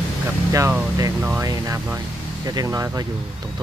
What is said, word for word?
กับเจ้าแดงน้อยนะครับน้อยเจ้าแดงน้อยก็อยู่ตรง